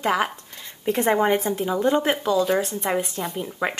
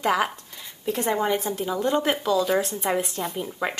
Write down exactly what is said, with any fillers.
that because I wanted something a little bit bolder since I was stamping right